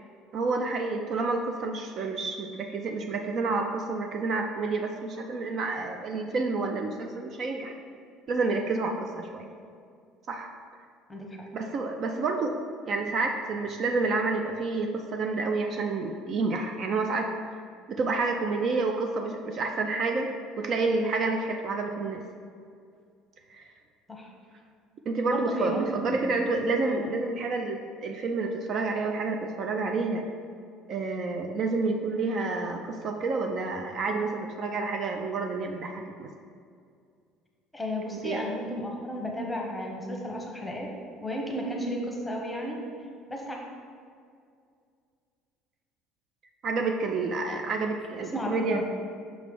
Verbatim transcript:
هو ده حقيقي، طالما القصة مش مش مركزين مش مركزين على القصة، مركزين على الكوميديا بس، مش هتم مع الفيلم ولا المسلسل مش هينجح. لازم يركزوا على القصة شوية. صح. عندك حق. بس بس برضو يعني ساعات مش لازم العمل يبقى فيه قصة جامدة قوي عشان ينجح، يعني هو ساعات بتبقى حاجة كوميدية وقصة مش, مش أحسن حاجة، وتلاقي الحاجة نجحت وعجبت الناس. صح. انت برضو برضه هي بتفضلي كده، يعني لازم لازم الحاجة اللي الفيلم اللي بتتفرج عليه والحاجة اللي بتتفرج عليها آه لازم يكون ليها قصة وكده، ولا عادي مثلا تتفرجي على حاجة مجرد ان هي بتضحكك مثلا؟ آه انت بصي، انا كنت مؤخرا بتابع مسلسل عشر حلقات. هو يمكن ما كانش ليه قصة قوي يعني، بس عجبك ال... عجبك اسمه على الكوميديا؟ فكرة